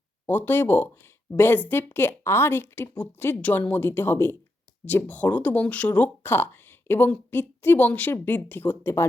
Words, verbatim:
অতএব ব্যাসদেবকে আর একটি পুত্রের জন্ম দিতে হবে, যে ভরত বংশ রক্ষা এবং পিতৃবংশের বৃদ্ধি করতে পারে।